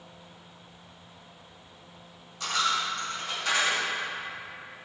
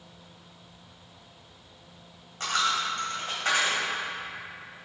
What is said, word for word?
(no speech)